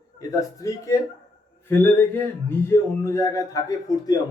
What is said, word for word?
এ তার স্ত্রীকে ফেলে রেখে নিজে অন্য জায়গায় থাকে ফুর্তি